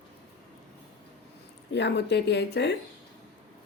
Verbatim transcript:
यामध्ये द्यायचं आहे